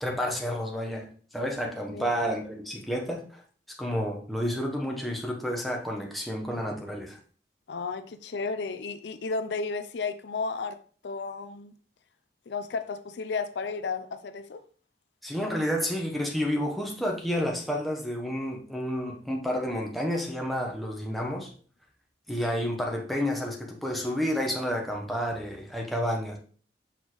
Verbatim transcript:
trepar cerros, vaya, ¿sabes? Acampar, andar en bicicleta. Es como, lo disfruto mucho, disfruto de esa conexión con la naturaleza. Ay, qué chévere. ¿Y, y, y dónde vives? Sí, hay como harto, um, digamos que hartas posibilidades para ir a, a hacer eso. Sí, en realidad sí, ¿qué crees? Que yo vivo justo aquí a las faldas de un, un, un par de montañas, se llama Los Dinamos, y hay un par de peñas a las que tú puedes subir, hay zona de acampar, eh, hay cabañas.